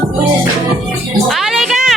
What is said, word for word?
Halika!